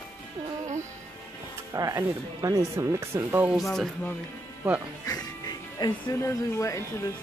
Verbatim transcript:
Mm. Alright, I need a, I need some mixing bowls. Mommy, to... Mommy. What? As soon as we went into the